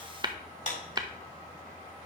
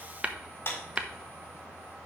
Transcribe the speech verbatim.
(no speech)